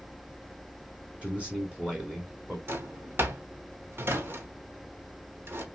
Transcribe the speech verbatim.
To listening politely. Oh.